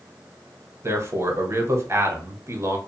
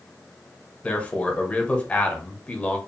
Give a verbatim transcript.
Therefore, a rib of Adam belonged